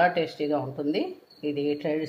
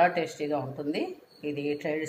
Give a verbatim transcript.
చాలా టేస్టీగా ఉంటుంది. ఇది ట్రై